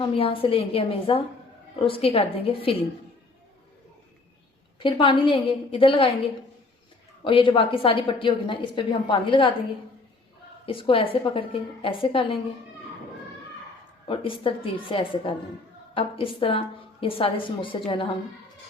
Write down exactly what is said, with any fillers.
हम यहाँ से लेंगे अमेज़ा और उसकी कर देंगे फिलिंग। फिर पानी लेंगे, इधर लगाएंगे और ये जो बाकी सारी पट्टी होगी ना इस पर भी हम पानी लगा देंगे। इसको ऐसे पकड़ के ऐसे कर लेंगे और इस तरतीब से ऐसे कर लेंगे। अब इस तरह ये सारे समोसे जो है ना हम